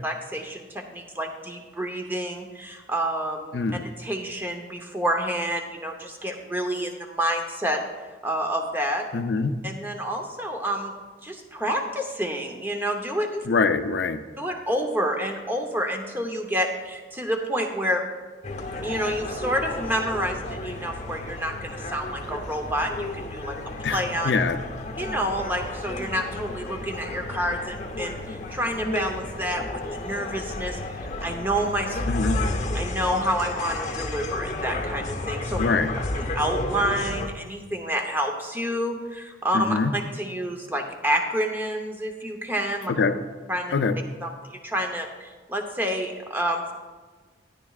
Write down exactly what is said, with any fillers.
relaxation techniques like deep breathing, um, mm. meditation beforehand, you know, just get really in the mindset uh, of that. Mm-hmm. And then also um, just practicing, you know, do it, right, right. do it over and over until you get to the point where, you know, you've sort of memorized it enough where you're not going to sound like a robot. You can do like a play on yeah. you know, like, so you're not totally looking at your cards and, and trying to balance that with the nervousness. I know my, I know how I want to deliver it, that kind of thing. So right. outline, anything that helps you. Um, mm-hmm. I like to use like acronyms if you can. Like okay. You're trying to okay. make something, you're trying to, let's say, um,